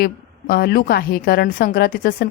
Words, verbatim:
look आहे, कारण संक्रांतीचा सण